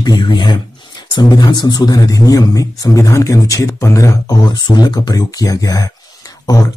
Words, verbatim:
छिपी हुई है। संविधान संशोधन अधिनियम में संविधान के अनुच्छेद पंद्रह और सोलह का प्रयोग किया गया है और